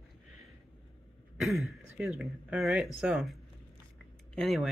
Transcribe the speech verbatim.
Excuse me. All right, so anyway.